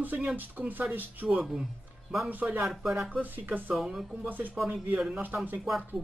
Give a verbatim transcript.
Antes de começar este jogo, vamos olhar para a classificação. Como vocês podem ver, nós estamos em quarto